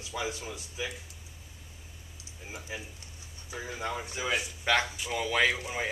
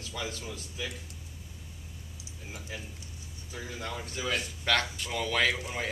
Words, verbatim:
That's why this one is thick and, and thicker than that one, because it went back one way, one way